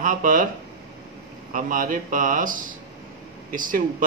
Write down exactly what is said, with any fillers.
यहाँ पर हमारे पास इससे ऊपर